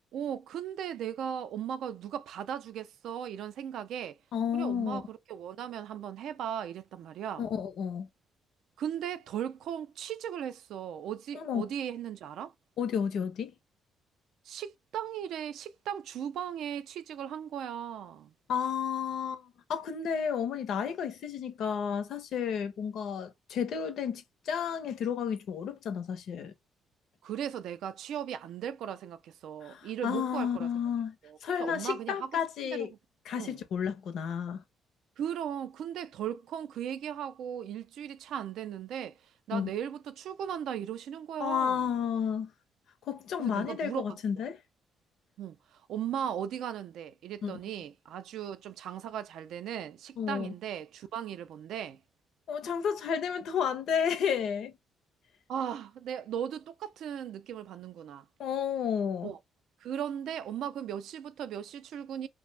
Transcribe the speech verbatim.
어, 근데 내가 엄마가 누가 받아주겠어? 이런 생각에 어, 그래, 엄마가 어, 그렇게 원하면 한번 해봐. 이랬단 어, 말이야. 어. 근데 덜컹 취직을 했어. 어디, 어머, 어디에 했는지 알아? 어디, 어디, 어디? 식당이래. 식당 주방에 취직을 한 거야. 아, 아, 근데 어머니 나이가 있으시니까 사실 뭔가 제대로 된 직장에 들어가기 좀 어렵잖아, 사실. 그래서 내가 취업이 안 될 거라 생각했어. 일을 못 구할 거라 아, 생각했어. 그래서 설마 엄마 그냥 하고 싶은 대로. 식당까지 가실 응. 줄 몰랐구나. 그럼 근데 덜컹 그 얘기하고 일주일이 차 안 됐는데 나 응. 내일부터 출근한다 이러시는 거야. 아, 걱정 그래서 내가 많이 될 것 물어봤어. 같은데? 응. 엄마 어디 가는데? 응. 이랬더니 아주 좀 장사가 잘 되는 어, 식당인데 주방 일을 본대. 어, 장사 잘 되면 더 안 돼. 아, 내 너도 똑같은 느낌을 받는구나. 어, 어. 그런데 엄마 그 몇 시부터 몇 시 출근이?